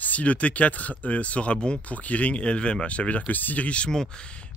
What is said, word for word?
si le T quatre euh, sera bon pour Keyring et L V M H. Ça veut dire que si Richemont